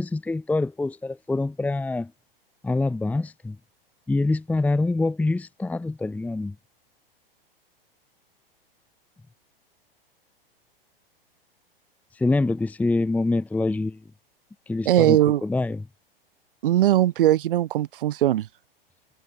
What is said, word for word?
esses territórios. Pô, os caras foram pra Alabasta e eles pararam um golpe de Estado, tá ligado? Você lembra desse momento lá de que eles É, falam eu... Crocodile? Não, pior que não. Como que funciona?